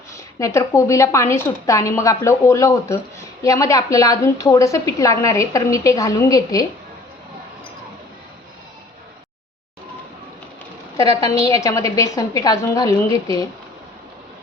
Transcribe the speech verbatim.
नाहीतर कोबीला पाणी सुटतं आणि मग आपलं ओलं होतं. यामध्ये आपल्याला अजून थोडंसं पीठ लागणार आहे, तर मी ते घालून घेते. तर आता मी याच्यामध्ये बेसन पीठ अजून घालून घेते.